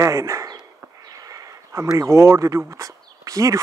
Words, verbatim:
And I'm rewarded with beautiful